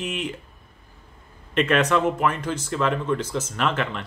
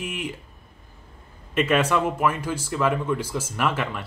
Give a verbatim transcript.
कि एक ऐसा वो पॉइंट हो जिसके बारे में कोई डिस्कस ना करना